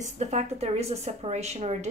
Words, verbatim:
The fact that there is a separation or a